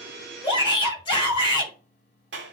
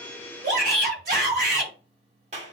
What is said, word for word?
What are you doing?